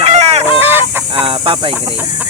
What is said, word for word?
Saka po, uh, Papay Gray.